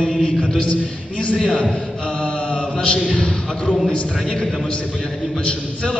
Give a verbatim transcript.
велика. То есть не зря э, в нашей огромной стране, когда мы все были одним большим целым,